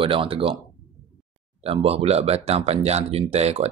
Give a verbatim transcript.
daun tegak. Tambah pula batang panjang terjuntai kat